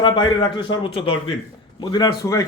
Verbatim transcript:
বাইরে রাখলে সর্বোচ্চ দশ দিন। মদিনার সুগাই